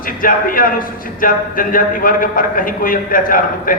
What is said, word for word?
अनुसूचित जाति अनुसूचित जनजाति वर्ग पर कहीं कोई अत्याचार होते हैं